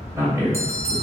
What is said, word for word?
Danke.